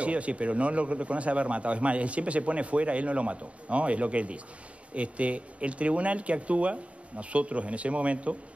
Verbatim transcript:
Sí o sí, pero no lo reconoce haber matado. Es más, él siempre se pone fuera, él no lo mató, ¿no? Es lo que él dice. Este, el tribunal que actúa, nosotros en ese momento,